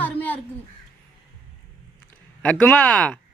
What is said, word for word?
அருமையா இருக்குது. அக்குமா